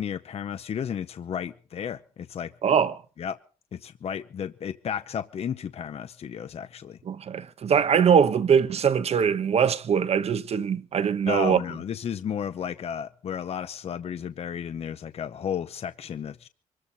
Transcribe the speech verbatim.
near Paramount Studios, and it's right there. It's like, oh, yeah, it's right. The it backs up into Paramount Studios, actually. Okay, because I, I know of the big cemetery in Westwood. I just didn't. I didn't know. No, no, this is more of like a where a lot of celebrities are buried, and there's like a whole section that's